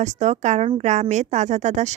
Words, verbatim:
ব্যস্ত কারণ গ্রামে তাজা তাজা